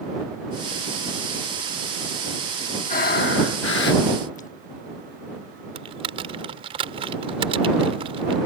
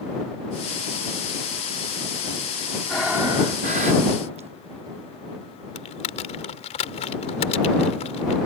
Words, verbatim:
(no speech)